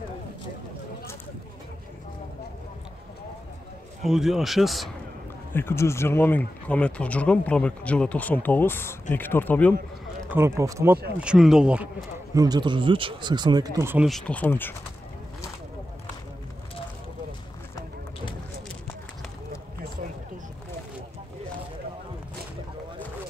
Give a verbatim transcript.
Audi A шесть эки жүз жыйырма миң километр жүргөн, пробег жылы токсон тогуз, эки төрт объем, коробка автомат, үч миң доллар. нөл жети жүз үч сексен эки токсон үч токсон үч.